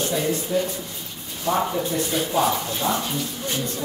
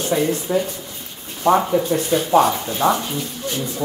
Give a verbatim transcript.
ăsta este parte peste parte, da?